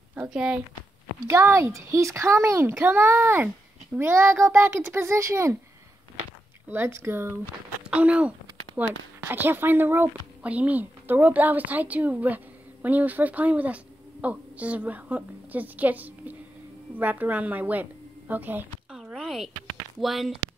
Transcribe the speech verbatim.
Okay. Guide, he's coming. Come on. We gotta go back into position. Let's go. Oh no. What? I can't find the rope. What do you mean? The rope that I was tied to when he was first playing with us. Oh, just, just gets wrapped around my whip. Okay. Alright. One,